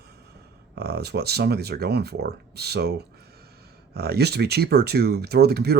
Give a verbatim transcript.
uh, is what some of these are going for. So uh, it used to be cheaper to throw the computer